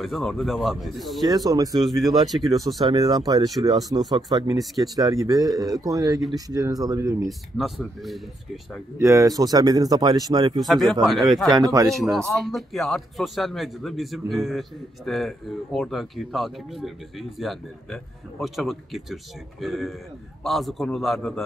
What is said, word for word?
O yüzden orada devam ediyoruz. Şeye sormak istiyoruz. Videolar çekiliyor, sosyal medyadan paylaşılıyor. Aslında ufak ufak mini skeçler gibi. Konuyla ilgili düşüncelerinizi alabilir miyiz? Nasıl mini skeçler gibi? E, sosyal medyanızda paylaşımlar yapıyorsunuz efendim. Paylaş evet, ha, kendi paylaşımlarınız. Aldık ya artık sosyal medyada bizim e, işte e, oradaki takipçilerimizi, izleyenleri de hoşça vakit getirecek. E, bazı konularda da